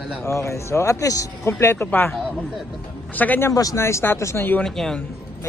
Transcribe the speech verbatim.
Okay, so at least kompleto pa. Uh, kompleto. Sa ganyan boss na status ng unit ngayon,